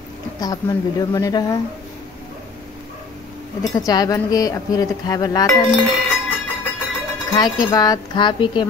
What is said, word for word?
तापमान वीडियो बने रहा। ये देखो चाय बन गए। अब फिर खाए बर लात खाए के बाद खा पी के